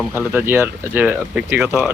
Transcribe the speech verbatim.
খালেদা জিয়ার যে ব্যক্তিগত